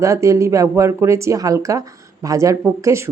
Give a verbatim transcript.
সাদা তেলই ব্যবহার করেছি হালকা ভাজার পক্ষে।